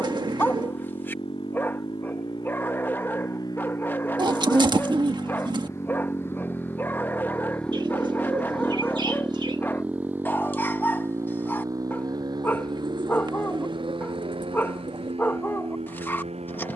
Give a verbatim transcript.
(no speech)